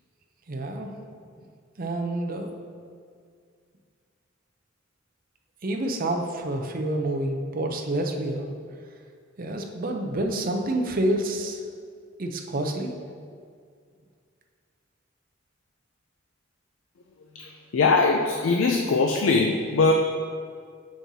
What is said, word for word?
Yeah. And uh, even South uh, fever moving parts less weird. Yes, but when something fails, it's costly. Yeah, it's, it is costly, but